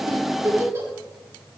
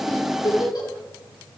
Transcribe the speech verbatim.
(no speech)